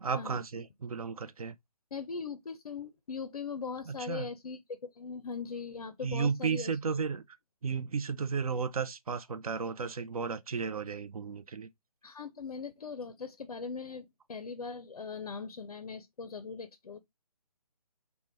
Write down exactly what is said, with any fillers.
आप हाँ। कहाँ से बिलोंग करते हैं? मैं भी यूपी से हूँ। यूपी में बहुत अच्छा। सारे ऐसी जगह हैं। हाँ जी, यहाँ पे बहुत यूपी सारी से ऐसी। तो फिर यूपी से तो फिर रोहतास पास पड़ता है। रोहतास एक बहुत अच्छी जगह हो जाएगी घूमने के लिए। हाँ, तो मैंने तो रोहतस के बारे में पहली बार अ, नाम सुना है। मैं इसको जरूर एक्सप्लोर